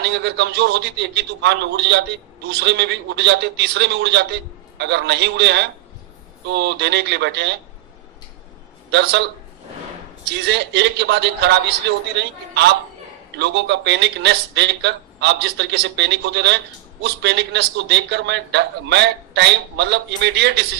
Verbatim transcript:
अगर कमजोर होती तो एक ही तूफान में उड़ जाते, दूसरे में भी उड़ जाते, तीसरे में उड़ जाते। अगर नहीं उड़े हैं तो देने के लिए बैठे हैं। दरअसल चीजें एक के बाद एक खराब इसलिए होती रही कि आप लोगों का पैनिकनेस देखकर, आप जिस तरीके से पैनिक होते रहे, उस पैनिकनेस को देखकर मैं मैं टाइम मतलब इमीडिएट डिसीजन